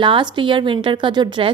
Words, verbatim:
last year winter का जो dress